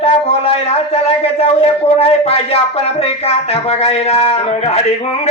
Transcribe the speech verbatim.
बोलायला चला गे जाऊया कोण आहे पाहिजे आपण ब्रेक आता बघायला गाडी